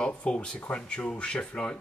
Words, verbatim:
full sequential shift light